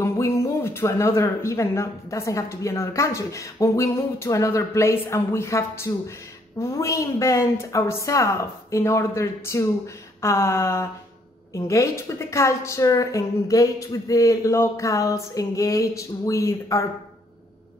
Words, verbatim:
When we move to another, even not, doesn't have to be another country, when we move to another place and we have to reinvent ourselves in order to uh, engage with the culture, engage with the locals, engage with our